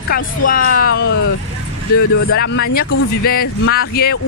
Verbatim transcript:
Qu'en soit euh, de, de, de la manière que vous vivez, marié ou